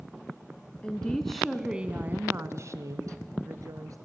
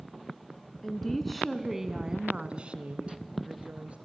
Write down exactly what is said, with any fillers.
Indeed, Sir, I am not ashamed, rejoined